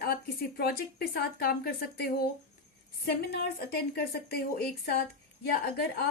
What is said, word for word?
आप किसी प्रोजेक्ट पे साथ काम कर सकते हो, सेमिनार्स अटेंड कर सकते हो एक साथ, या अगर आप